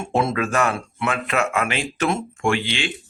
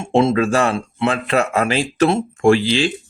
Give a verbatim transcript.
ஒன்றுதான், மற்ற அனைத்தும் பொய்யே.